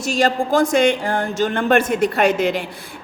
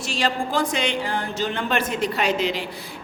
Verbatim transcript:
जी आपको कौन से जो नंबर से दिखाई दे रहे हैं।